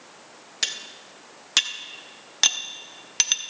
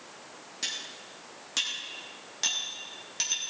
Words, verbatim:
(no speech)